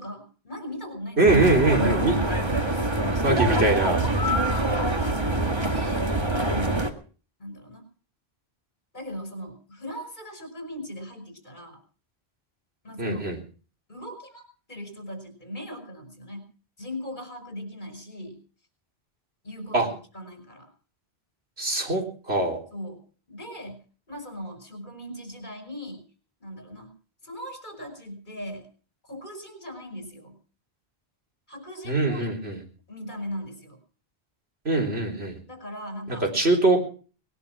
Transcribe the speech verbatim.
マギ見たことないですか？うんうんうんうん。マギみたいな。なんだろうな。だけどそのフランスが植民地で入ってきたら、まず、うんうん、動き回ってる人たちって迷惑なんですよね。人口が把握できないし、言うことも聞かないから。そっか。そうで、まあその植民地時代になんだろうな、その人たちって黒人じゃないんですよ。白人の見た目なんですよ。うんうんうん。だからなんか、なんか中東